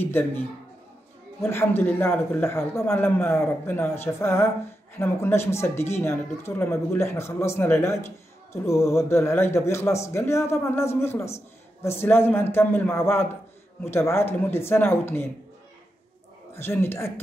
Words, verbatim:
دمي، والحمد لله على كل حال. طبعا لما ربنا شفاها احنا ما كناش مصدقين، يعني الدكتور لما بيقول لي احنا خلصنا العلاج قلت له هو العلاج ده بيخلص؟ قال لي اه طبعا لازم يخلص، بس لازم هنكمل مع بعض متابعات لمدة سنة او اتنين عشان نتأكد